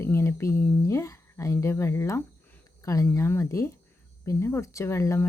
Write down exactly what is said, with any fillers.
ഇങ്ങനെ പിഴിഞ്ഞ് അതിൻ്റെ വെള്ളം കളഞ്ഞാൽ മതി. പിന്നെ കുറച്ച് വെള്ളം